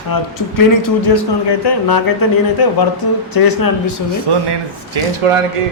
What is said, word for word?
Clinic చూస్ చేసుకోవడానికి అయితే నాకైతే నేనైతే వర్త్ చేసిన అనిపిస్తుంది. సో నేను చేయించుకోవడానికి